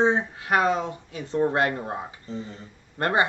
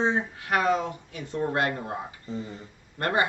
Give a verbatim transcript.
how in Thor Ragnarok, mm-hmm. remember